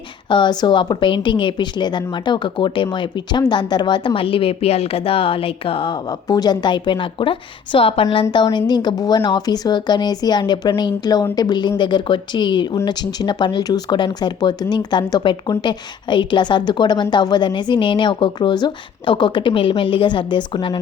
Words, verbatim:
So అప్పుడు painting వేయించలేదనమాట, ఒక coat ఏమో వేయించాం. దాని తర్వాత మళ్ళీ వేపియాలి కదా, లైక్ పూజ అంతా అయిపోయినాక కూడా. సో ఆ పనులంతా ఉన్నింది. ఇంకా భువన్ ఆఫీస్ వర్క్ అనేసి అండ్ ఎప్పుడైనా ఇంట్లో ఉంటే బిల్డింగ్ దగ్గరకు వచ్చి ఉన్న చిన్న చిన్న పనులు చూసుకోవడానికి సరిపోతుంది. ఇంక తనతో పెట్టుకుంటే ఇట్లా సర్దుకోవడం అంతా అవ్వదనేసి నేనే ఒక్కొక్క రోజు ఒక్కొక్కటి మెల్లిమెల్లిగా సర్దేసుకున్నాను.